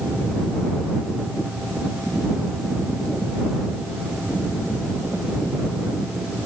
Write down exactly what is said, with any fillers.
(no speech)